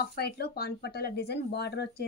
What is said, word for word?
off white లో pan patola design border వచ్చేసి